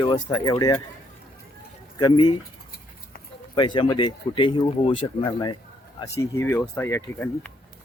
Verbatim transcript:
व्यवस्था एवढ्या कमी पैशामध्ये कुठेही होऊ शकणार नाही अशी ही व्यवस्था या ठिकाणी